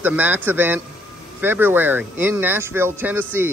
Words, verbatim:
The MAX event, February in Nashville, Tennessee.